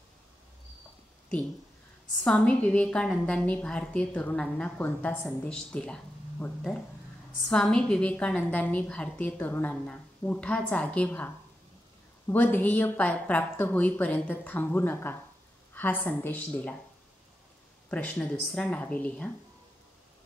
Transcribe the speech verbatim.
तीन. स्वामी विवेकानंदांनी भारतीय तरुणांना कोणता संदेश दिला? उत्तर. स्वामी विवेकानंदांनी भारतीय तरुणांना उठा, जागे व्हा व ध्येय प्राप्त होईपर्यंत थांबू नका हा संदेश दिला. प्रश्न दुसरा नावे लिहा.